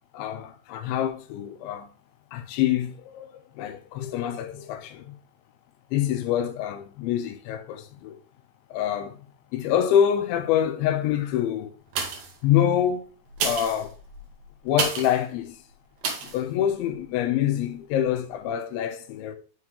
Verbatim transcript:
uh, on how to uh, achieve my customer satisfaction. This is what um, music help us to do. Um, it also help us help me to know uh, what life is, because most mu- uh, music tell us about life scenario.